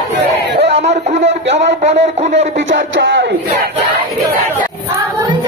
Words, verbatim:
আমার খুনের আমার বোনের খুনের বিচার চাই।